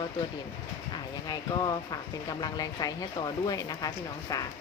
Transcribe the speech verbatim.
ตัวเด่นอ่ายังไงก็ฝากเป็นกำลังแรงใจให้ต่อด้วยนะคะพี่น้องจ๋า